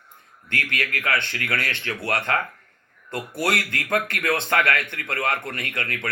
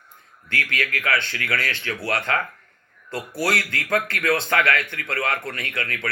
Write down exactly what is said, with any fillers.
दीप यज्ञ का श्री गणेश जब हुआ था तो कोई दीपक की व्यवस्था गायत्री परिवार को नहीं करनी पड़ी।